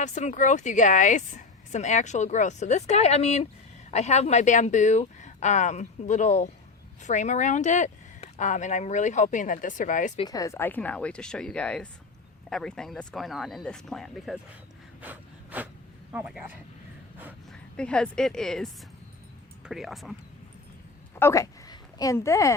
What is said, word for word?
have some growth, you guys, some actual growth. So this guy, I mean, I have my bamboo um, little frame around it, um, and I'm really hoping that this survives, because I cannot wait to show you guys everything that's going on in this plant, because oh my god, because it is pretty awesome. Okay, and then